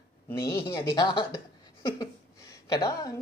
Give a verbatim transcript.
Nih, jadi ada. Kadang